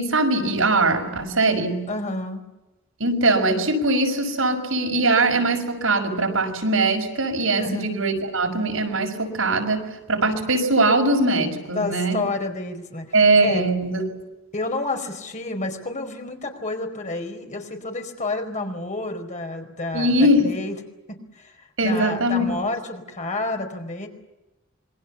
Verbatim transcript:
Sabe E R, a série? Aham. Então, é tipo isso, só que E R é mais focado para a parte médica e essa de Aham. Grey's Anatomy é mais focada para a parte pessoal dos médicos, Da né? história deles, né? É, É, eu não assisti, mas como eu vi muita coisa por aí, eu sei toda a história do namoro, da, da, da e Grace, da, da exatamente. morte do cara também.